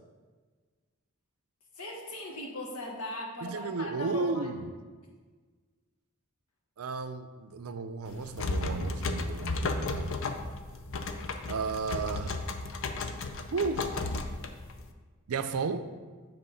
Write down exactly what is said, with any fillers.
Fifteen people said that, but don't have number one. Um, number one. What's number one? What's number one? Uh, whew. Their phone.